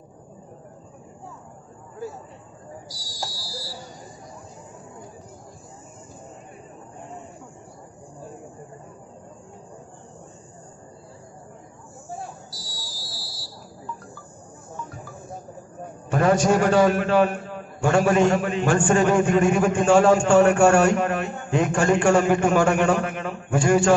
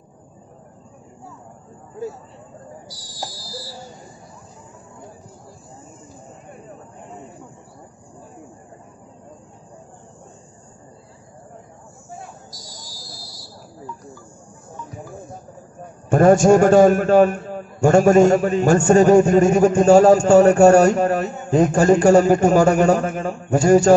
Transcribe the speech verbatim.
പരാജയപ്പെടാൻ വടംവലി മത്സരവേദിയുടെ ഇരുപത്തിനാലാം സ്ഥാനക്കാരായി ഈ കളിക്കളം വിട്ടു മടങ്ങണം. വിജയിച്ച